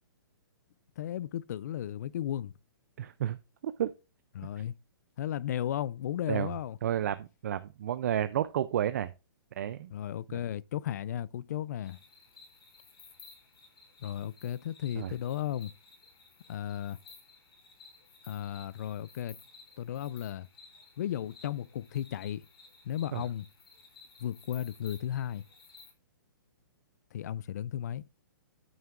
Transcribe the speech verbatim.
Thế mà cứ tưởng là mấy cái quần. Rồi, thế là đều không, bốn đều đúng Đều không? thôi, làm làm mọi người nốt câu cuối này. Đấy. Rồi ok, chốt hạ nha, cú chốt nè. Rồi ok, thế thì Rồi. tôi đố ông. À, à, rồi ok, tôi đố ông là ví dụ trong một cuộc thi chạy, nếu mà Ờ, ông vượt qua được người thứ hai thì ông sẽ đứng thứ mấy?